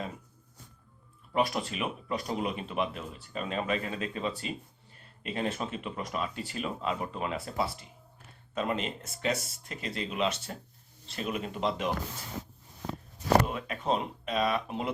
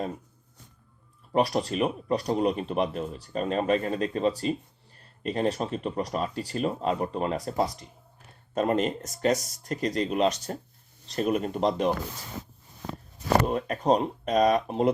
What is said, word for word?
প্রশ্ন ছিল, প্রশ্নগুলো কিন্তু বাদ দেওয়া হয়েছে, কারণ আমরা এখানে দেখতে পাচ্ছি এখানে সংক্ষিপ্ত প্রশ্ন আটটি ছিল আর বর্তমানে আছে পাঁচটি। তার মানে স্ক্র্যাচ থেকে যেগুলো আসছে সেগুলো কিন্তু বাদ দেওয়া হয়েছে। তো এখন মূলত